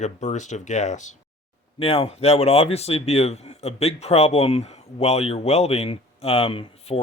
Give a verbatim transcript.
a burst of gas. Now, that would obviously be a, a big problem while you're welding um, for